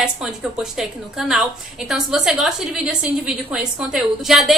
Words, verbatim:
responde que eu postei aqui no canal. Então se você gosta de vídeo assim, de vídeo com esse conteúdo, já deixa